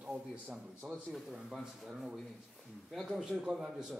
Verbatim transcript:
all the assembly. So let's see what the Ramban says. I don't know what he means. Mm.